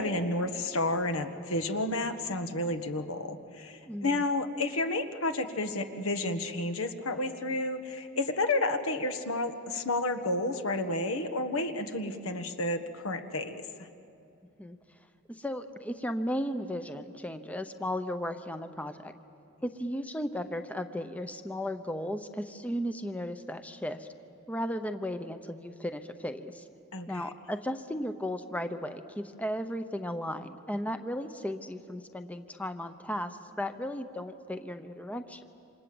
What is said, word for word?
Having a North Star and a visual map sounds really doable. Hmm. Now, if your main project vision, vision changes partway through, is it better to update your small, smaller goals right away or wait until you finish the current phase? Mhm. So, if your main vision changes while you're working on the project, it's usually better to update your smaller goals as soon as you notice that shift, rather than waiting until you finish a phase. Now, Okay. adjusting your goals right away keeps everything aligned, and that really saves you from spending time on tasks that really don't fit your new direction.